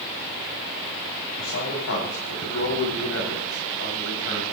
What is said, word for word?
The sign of promise that the girl would be in evidence on the return.